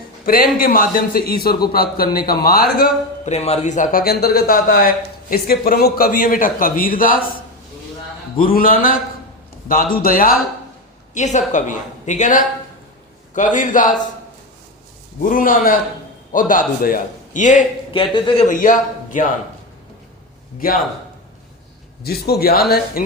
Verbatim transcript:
प्रेम के माध्यम से ईश्वर को प्राप्त करने का मार्ग प्रेम मार्ग की शाखा के अंतर्गत आता है। इसके प्रमुख कवि हैं बेटा कबीरदास, गुरु नानक, दादू दयाल, ये सब कवि हैं, ठीक है ना। कबीरदास, गुरु नानक और दादू दयाल ये कहते थे कि भैया ज्ञान ज्ञान जिसको ज्ञान है